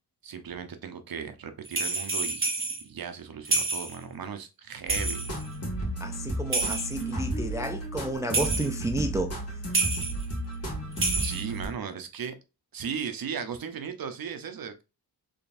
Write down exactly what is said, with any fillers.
Simplemente tengo que repetir el mundo y, y ya se solucionó todo, mano. Mano, es heavy. Así como, así literal, como un agosto infinito. Sí, mano, es que... Sí, sí, agosto infinito, sí, es ese.